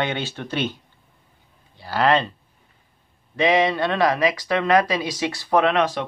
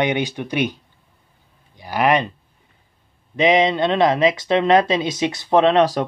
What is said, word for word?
y raised to three. Yan. Then, ano na, next term natin is six four, ano? So,